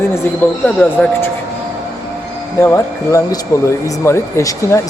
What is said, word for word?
Denizdeki balıklar biraz daha küçük. Ne var? Kırlangıç balığı, izmarit, eşkina,